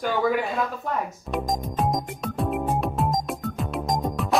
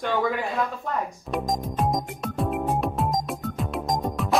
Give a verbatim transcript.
So we're gonna okay. cut out the flags.